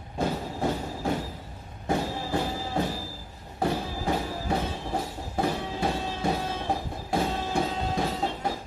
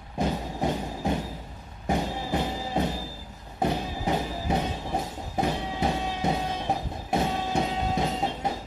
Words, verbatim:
(no speech)